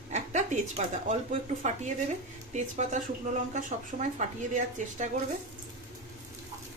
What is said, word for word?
একটা তেজপাতা অল্প একটু ফাটিয়ে দেবে। তেজপাতা শুকনো লঙ্কা সবসময় ফাটিয়ে দেওয়ার চেষ্টা করবে।